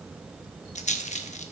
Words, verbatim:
(no speech)